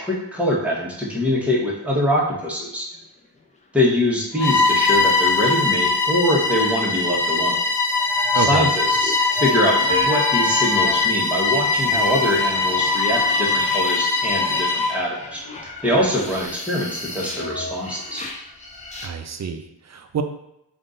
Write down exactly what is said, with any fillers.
quick color patterns to communicate with other octopuses. They use these to show that they're ready to mate or if they want to be left alone. Okay. Scientists figure out what these signals mean by watching how other animals react to different colors and to different patterns. They also run experiments to test their responses. I see. Well,